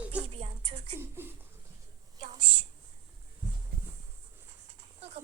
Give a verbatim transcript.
Bibian Türk. Yanlış.